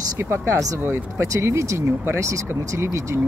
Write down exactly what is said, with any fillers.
Показывают по телевидению, по российскому телевидению.